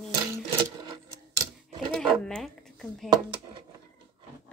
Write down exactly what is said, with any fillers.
I mean, I think I have MAC to compare